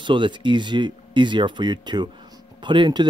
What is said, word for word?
so that's easy, easier for you to put it into the